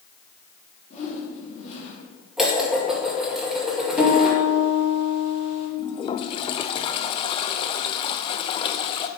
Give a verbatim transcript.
(no speech)